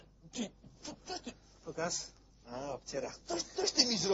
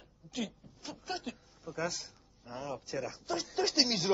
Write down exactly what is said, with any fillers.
Ce, ce, ce, Lucas? Ah, obțerea. Ce știi mi